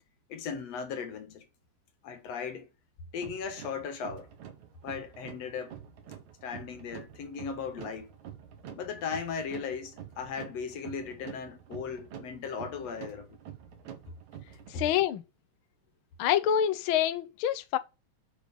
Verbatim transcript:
It's another adventure. I tried taking a shorter shower, but ended up standing there thinking about life. By the time I realized I had basically written an whole mental autobiography. Same. I go insane just fine.